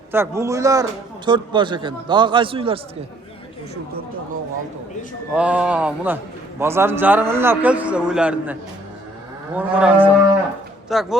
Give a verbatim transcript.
Tak, bu uylar to'rt bosh ekan. Daha qaysi uylar sizga? Shu to'rtta, bu olti. Aa, buna bazarın jarımını olib kelibsiz uylardan. Onu qarangizlar. Tak, bu